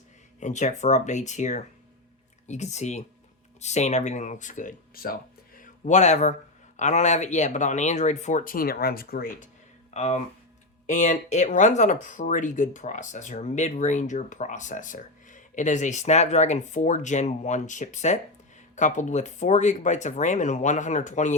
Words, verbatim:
and check for updates here. You can see saying everything looks good. So, whatever. I don't have it yet, but on Android fourteen, it runs great. Um, and it runs on a pretty good processor, mid-ranger processor. It is a Snapdragon four gen one chipset, coupled with four gigabytes of RAM and one hundred twenty-eight